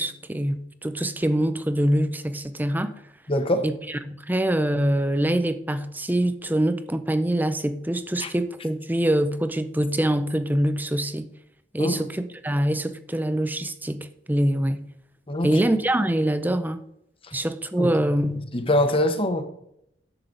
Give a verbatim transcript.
ce qui est, tout, tout ce qui est montre de luxe, et cetera. Et D'accord. puis après, euh, là, il est parti sur une autre compagnie. Là, c'est plus tout ce qui est produits, euh, produits de beauté, un peu de luxe aussi. Et il Ok. s'occupe de la, il s'occupe de la logistique. Les, ouais. Et il Ok. aime bien, hein, il adore, hein. Surtout, euh, C'est hyper intéressant.